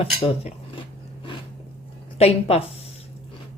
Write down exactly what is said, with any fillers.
मस्त होते. टाइमपास.